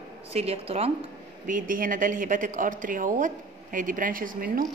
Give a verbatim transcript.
سيلياك ترانك بيدي هنا ده الهيباتيك ارتري اهوت، هيدي برانشز منه